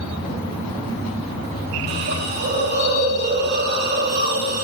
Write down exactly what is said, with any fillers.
(no speech)